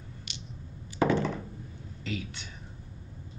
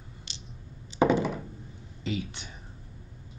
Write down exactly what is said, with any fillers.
eight.